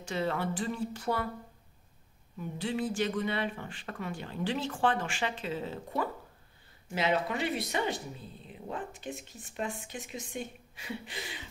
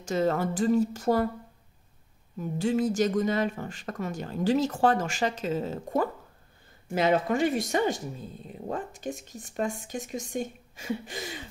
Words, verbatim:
un demi-point, une demi-diagonale, enfin je sais pas comment dire, une demi-croix dans chaque euh, coin. Mais alors quand j'ai vu ça, je dis mais what, qu'est-ce qui se passe, qu'est-ce que c'est?